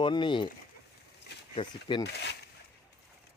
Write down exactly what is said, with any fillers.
ต้นนี่ก็สิเป็น